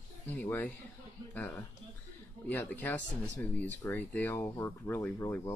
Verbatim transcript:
anyway, uh, yeah, the cast in this movie is great. They all work really, really well.